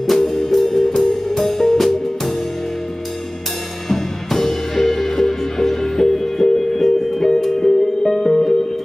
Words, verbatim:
(no speech)